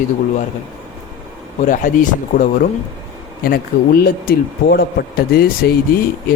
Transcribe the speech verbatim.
செய்து கொள்வார்கள். ஒரு ஹதீஸில் கூட வரும், எனக்கு உள்ளத்தில் போடப்பட்டது செய்தி